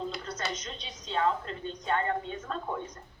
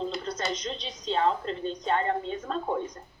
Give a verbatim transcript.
no processo judicial previdenciário a mesma coisa.